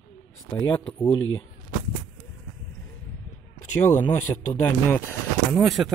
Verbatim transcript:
стоят ульи. Пчелы носят туда мед, а носят